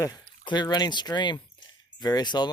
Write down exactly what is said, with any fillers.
A clear running stream. Very seldom